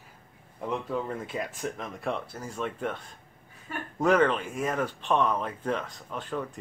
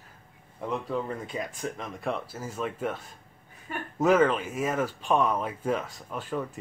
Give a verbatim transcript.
I looked over and the cat's sitting on the couch, and he's like this. Literally, he had his paw like this. I'll show it to you.